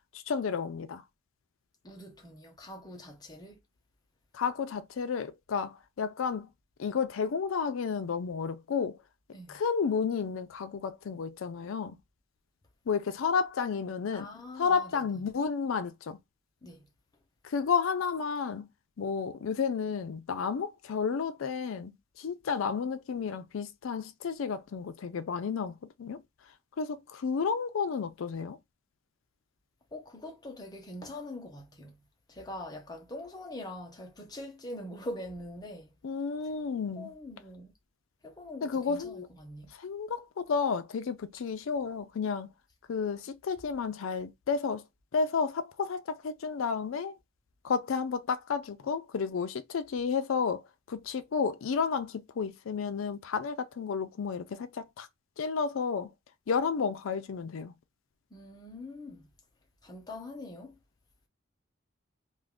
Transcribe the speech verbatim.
추천드려 봅니다. 우드톤이요? 가구 자체를? 가구 자체를, 그러니까 약간 이걸 대공사하기는 너무 어렵고, 네. 큰 문이 있는 가구 같은 거 있잖아요. 뭐 이렇게 서랍장이면은 아, 서랍장 네네. 문만 있죠. 네. 그거 하나만 뭐 요새는 나무 결로 된 진짜 나무 느낌이랑 비슷한 시트지 같은 거 되게 많이 나오거든요. 그래서 그런 거는 어떠세요? 어, 그것도 되게 괜찮은 것 같아요. 제가 약간 똥손이라 잘 붙일지는 모르겠는데, 음, 한번 뭐 해보는 근데 것도 그거 괜찮을 생, 것 같네요. 생각보다 되게 붙이기 쉬워요. 그냥 그 시트지만 잘 떼서, 떼서 사포 살짝 해준 다음에 겉에 한번 닦아주고, 그리고 시트지 해서 붙이고, 일어난 기포 있으면은 바늘 같은 걸로 구멍 이렇게 살짝 탁 찔러서 열 한 번 가해주면 돼요. 음, 간단하네요.